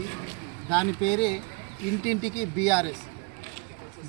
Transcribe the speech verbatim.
దాని పేరే ఇంటింటికి బీఆర్ఎస్.